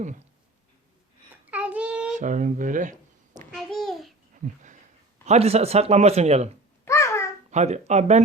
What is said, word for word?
Değil mi? Hadi. Şarjım böyle. Hadi. Hadi saklambaç oynayalım. Tamam. Hadi ben